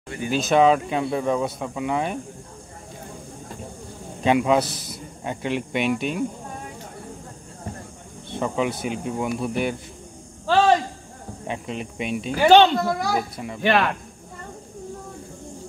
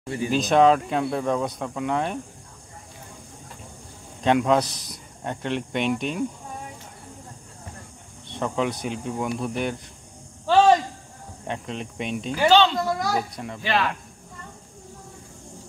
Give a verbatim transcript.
দিশা art ক্যাম্পের ব্যবস্থাপনায় canvas acrylic painting সকল শিল্পী বন্ধুদের অ্যাক্রিলিক পেইন্টিং দেখছেন আপনারা।